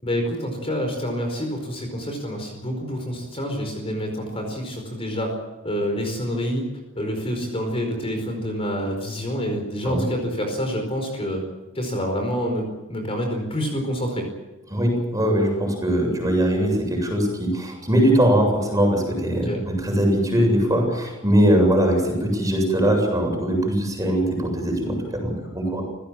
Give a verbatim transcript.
Bah, écoute, en tout cas, je te remercie pour tous ces conseils. Je te remercie beaucoup pour ton soutien. Je vais essayer de les mettre en pratique, surtout déjà, heu, les sonneries, heu, le fait aussi d'enlever le téléphone de ma vision et déjà, en tout cas, de faire ça, je pense que, en tout ça va vraiment me me permettre de plus me concentrer. Oui, ouais, ouais, je pense que tu vas y arriver. C'est quelque chose qui qui met du temps, hein, forcément, parce que tu es, OK. heu, très habitué des fois. Mais, heu, voilà, avec ces petits gestes-là, tu vas retrouver plus de sérénité pour tes études, en tout cas, donc, heu, bon courage.